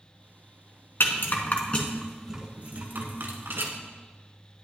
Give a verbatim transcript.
(no speech)